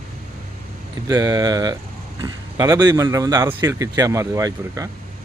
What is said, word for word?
இந்த தளபதி மன்றம் வந்து அரசியல் கட்சியாக மாறுது வாய்ப்பு இருக்கும்.